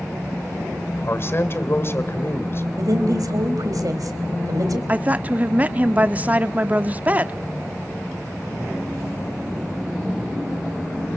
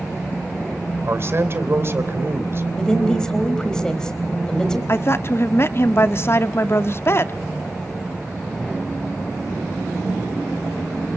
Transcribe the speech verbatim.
Our Santa Rosa community. Within these holy precincts, I thought to have met him by the side of my brother's bed.